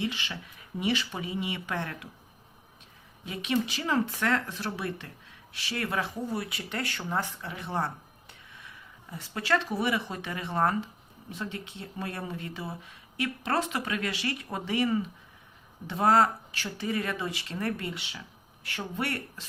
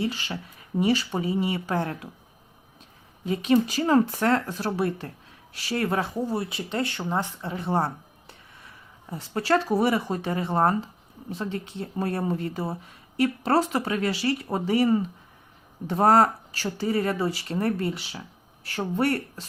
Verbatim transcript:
більше, ніж по лінії переду. Яким чином це зробити? Ще й враховуючи те, що в нас реглан. Спочатку вирахуйте реглан, завдяки моєму відео, і просто прив'яжіть один, два, чотири рядочки, не більше, щоб ви